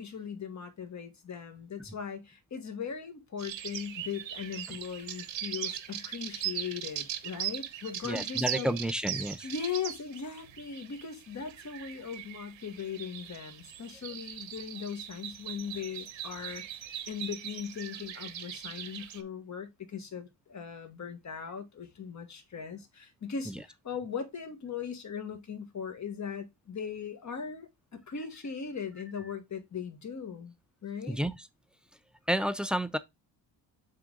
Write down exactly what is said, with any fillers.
usually demotivates them. That's why it's very important that an employee feels appreciated, right? Yes, the Regardless of, recognition. Yes. yes, exactly, because that's a way of motivating them, especially during those times when they are in between thinking of resigning for work because of uh, burnt out or too much stress. Because Yes. well, what the employees are looking for is that they are appreciated in the work that they do, right? Yes. And also sometimes